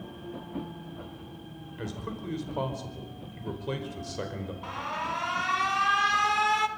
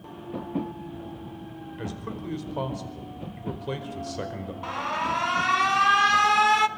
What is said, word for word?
As quickly as possible, you are placed with second.